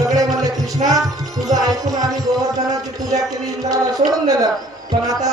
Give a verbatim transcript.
सगळे म्हणले कृष्णा तुझं ऐकून आम्ही गोवर्धनाची पूजा केली इंद्राला सोडून दिलं पण आता